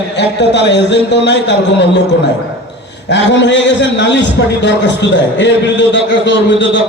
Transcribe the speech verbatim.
একটা তার এজেন্টও নাই, তার কোনো লোকও নাই। এখন হয়ে গেছে নালিশ পার্টি দরখাস্ত দেয়, এর বিরুদ্ধে দরখাস্ত, ওর বিরুদ্ধে